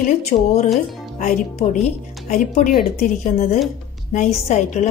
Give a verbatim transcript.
ഇതിൽ ചോറ്, അരിപ്പൊടി അരിപ്പൊടി എടുത്തിരിക്കുന്നത് നൈസായിട്ടുള്ള